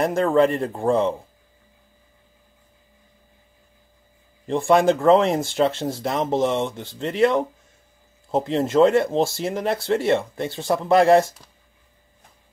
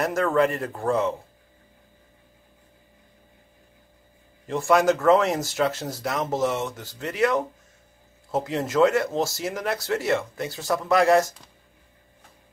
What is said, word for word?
and they're ready to grow. You'll find the growing instructions down below this video. Hope you enjoyed it. We'll see you in the next video. Thanks for stopping by, guys.